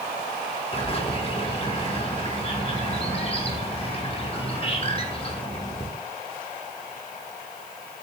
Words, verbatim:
(no speech)